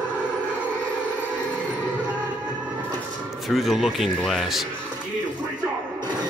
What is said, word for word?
Through the looking glass,